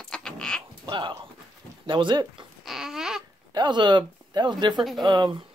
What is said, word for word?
Wow. That was it? Uh-huh. That was a that was different. Um